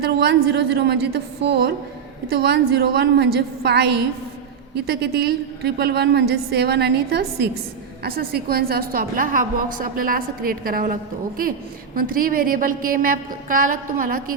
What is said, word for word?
तर one zero zero म्हणजे इथं फोर, इथं वन झिरो वन म्हणजे फाईव्ह, इथं किती येईल ट्रिपल वन म्हणजे सेवन आणि इथं सिक्स. असा सिक्वेन्स असतो आपला. हा बॉक्स आपल्याला असं क्रिएट करावा लागतो. ओके, मग थ्री व्हेरिएबल के मॅप कळालं तुम्हाला की